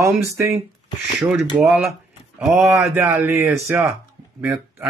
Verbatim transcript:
Malmsteen, show de bola. Ó, delícia, ó.